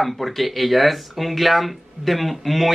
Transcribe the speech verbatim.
porque ella es un glam de muy